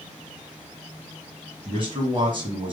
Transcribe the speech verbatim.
Mister Watson was